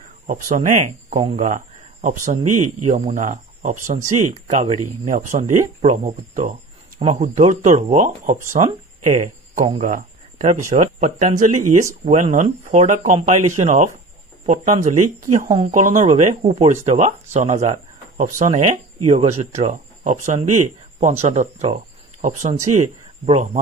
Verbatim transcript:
Option A, Ganga. Option B, Yamuna. Option C, Kaveri. Ne option D, Brahmaputra. Ama Huddhor Uttor hobo option A, Ganga. Tar pisot Patanjali is well known for the compilation of Patanjali ki সংকলনৰ বাবে সুপৰিচিত বা জনাজাত. Option A, Yoga Sutra. Option B, Panchatattva. Option C, Brahma